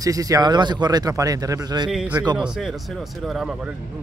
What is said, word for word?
Sí, sí, sí, además se juega re transparente, re, re, sí, re sí, cómodo. No, cero, cero, cero drama con él.